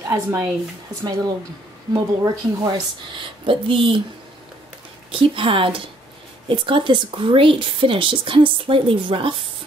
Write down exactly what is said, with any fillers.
as my as my little mobile working horse. But the keypad, it's got this great finish. It's kind of slightly rough,